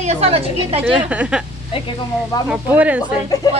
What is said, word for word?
Esa la chiquita, che. Es que como vamos. Apúrense.